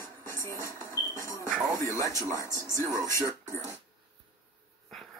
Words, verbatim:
All the electrolytes, zero sugar.